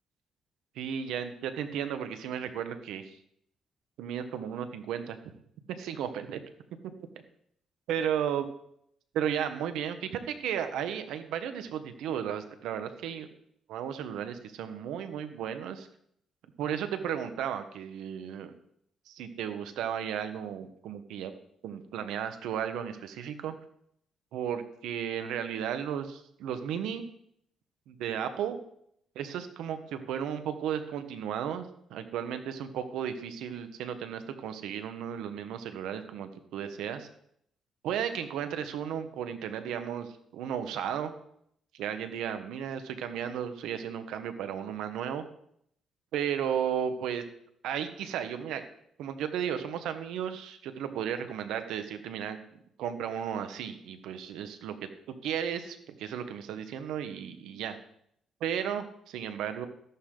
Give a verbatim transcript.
Sí, ya, ya te entiendo porque sí me recuerdo que mides como unos cincuenta sin ofender. Pero, pero ya, muy bien. Fíjate que hay, hay varios dispositivos. La, la verdad es que hay nuevos celulares que son muy, muy buenos. Por eso te preguntaba que si te gustaba ya algo, como que ya como planeabas tú algo en específico, porque en realidad los, los mini de Apple, estos como que fueron un poco descontinuados. Actualmente es un poco difícil, siendo honesto, conseguir uno de los mismos celulares como el que tú deseas. Puede que encuentres uno por internet, digamos, uno usado, que alguien diga, mira, estoy cambiando, estoy haciendo un cambio para uno más nuevo, pero pues ahí quizá yo, mira, como yo te digo, somos amigos, yo te lo podría recomendarte, decirte, mira, compra uno así y pues es lo que tú quieres, porque eso es lo que me estás diciendo y, y ya. Pero, sin embargo,